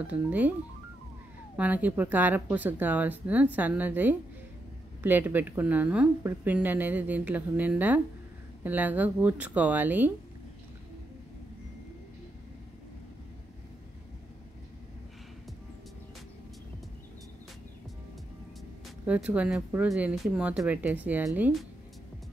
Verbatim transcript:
అవుతుంది. మనకి ఇప్పుడు కారపూసకు కావాల్సిన సన్నది ప్లేట్ పెట్టుకున్నాను. ఇప్పుడు పిండి అనేది దీంట్లో నిండా ఇలాగా కూర్చుకోవాలి. కూర్చుకునేప్పుడు దీనికి మూత పెట్టేసేయాలి.